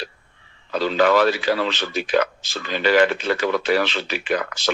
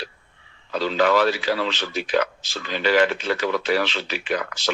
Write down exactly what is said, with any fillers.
അതുണ്ടാവാതിരിക്കാൻ നമ്മൾ ശ്രദ്ധിക്കുക. സുബഹിന്റെ കാര്യത്തിലൊക്കെ പ്രത്യേകം ശ്രദ്ധിക്കുക.